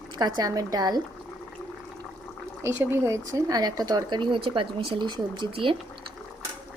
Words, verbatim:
কাঁচা আমের ডাল এইসবই হয়েছে, আর একটা তরকারি হয়েছে পাঁচমিশালি সবজি দিয়ে।